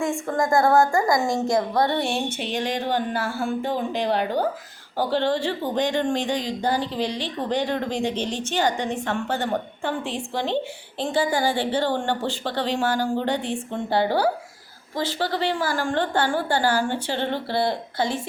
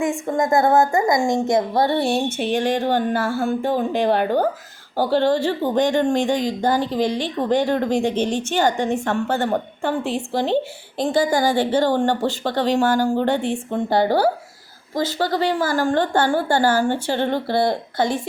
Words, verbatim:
తీసుకున్న తర్వాత నన్ను ఇంకెవ్వరూ ఏం చేయలేరు అన్న అహంతో ఉండేవాడు. ఒకరోజు కుబేరుడి మీద యుద్ధానికి వెళ్ళి కుబేరుడి మీద గెలిచి అతని సంపద మొత్తం తీసుకొని ఇంకా తన దగ్గర ఉన్న పుష్పక విమానం కూడా తీసుకుంటాడు. పుష్పక విమానంలో తను తన అనుచరులు కలిసి